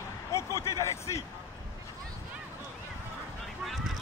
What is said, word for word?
aux côtés d'Alexis.